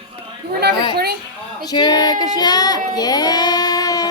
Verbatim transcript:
You were not recording? Share, share, yeah.